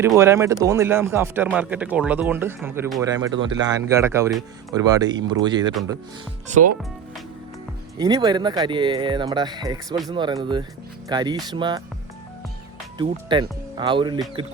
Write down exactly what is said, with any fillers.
ഒരു പോരായ്മയായിട്ട് തോന്നുന്നില്ല. നമുക്ക് ആഫ്റ്റർ മാർക്കറ്റൊക്കെ ഉള്ളത് കൊണ്ട് നമുക്കൊരു പോരായ്മയായിട്ട് തോന്നില്ല. ഹാൻഡ് ഗാർഡൊക്കെ അവർ ഒരുപാട് ഇമ്പ്രൂവ് ചെയ്തിട്ടുണ്ട്. സോ ഇനി വരുന്ന കരി നമ്മുടെ എക്സ്പൾസ് എന്ന് പറയുന്നത് കരീഷ്മ ടു ടെൻ ആ ഒരു ലിക്വിഡ്